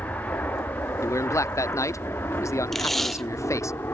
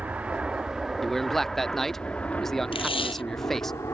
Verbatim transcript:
You were in black that night. It was the unhappiness in your face.